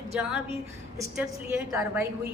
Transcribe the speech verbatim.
जहाँ भी स्टेप्स लिए कार्रवाई हुई